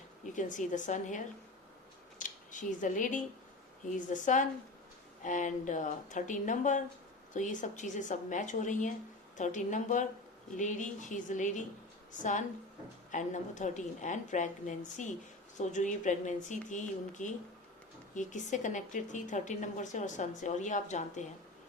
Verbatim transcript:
You can see the sun here. She is the lady, he is the sun, and uh, thirteen number. तो ये सब चीज़ें सब match हो रही हैं. thirteen number, lady, she is the lady, sun, and number thirteen, and pregnancy. So जो ये pregnancy थी उनकी, ये किससे connected थी? thirteen number से और sun से, और ये आप जानते हैं.